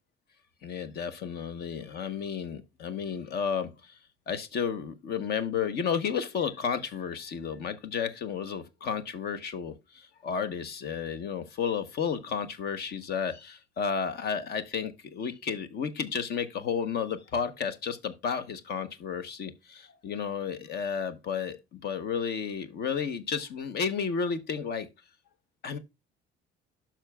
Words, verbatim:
Yeah, definitely. I mean, I mean, um, I still remember. You know, he was full of controversy, though. Michael Jackson was a controversial artist. Uh, you know, full of full of controversies. Uh, uh, I I think we could we could just make a whole nother podcast just about his controversy. You know, uh, but but really, really, just made me really think. Like, I'm